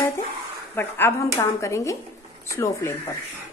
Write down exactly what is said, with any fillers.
थे, बट अब हम काम करेंगे स्लो फ्लेम पर।